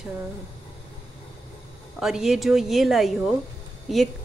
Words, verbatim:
अच्छा, और ये जो ये लाई हो ये